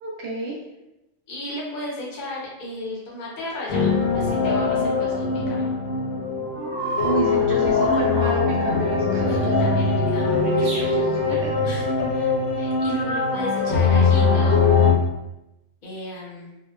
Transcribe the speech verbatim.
okey. Y le puedes echar el tomate rallado, así te ahorras el paso de picarlo. Uy, sí, yo soy súper mal picando las Uy, yo cosas. también, me quedan riquísimos. Y luego le puedes echar ajito, em